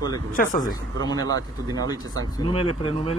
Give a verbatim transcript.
Colegul, ce să zic? Rămâne la atitudinea lui, ce sancțiune? Numele, prenumele.